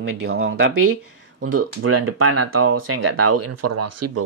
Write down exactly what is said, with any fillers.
di Hongkong. Tapi untuk bulan depan atau saya nggak tahu informasi bahwa